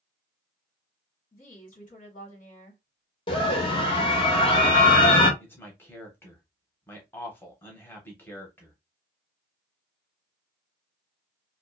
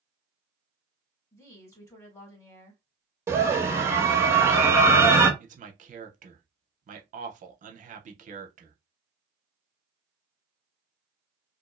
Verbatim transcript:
These, retorted Laudonnière. It's my character. My awful, unhappy character.